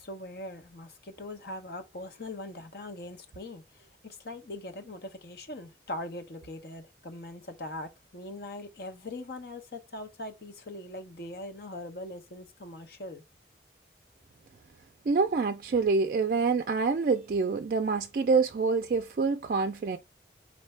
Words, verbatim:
Swear, mosquitoes have a personal vendetta against me. It's like they get a notification. Target located, commence attack. Meanwhile, everyone else sits outside peacefully like they are in a herbal essence commercial. No, actually, when I'm with you, the mosquitoes holds a full confidence.